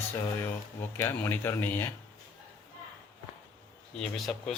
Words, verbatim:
वो क्या है, मॉनिटर नहीं है। ये भी सब कुछ